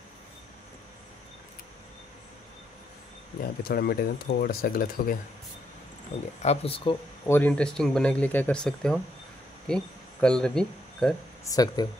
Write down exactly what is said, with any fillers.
यहाँ पे थोड़ा मिटा दें, थोड़ा सा गलत हो गया हो गया आप उसको और इंटरेस्टिंग बनाने के लिए क्या कर सकते हो कि कलर भी कर सकते हो।